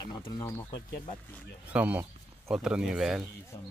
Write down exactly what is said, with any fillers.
Nosotros no somos cualquier batillo. Somos otro nivel. Sí, somos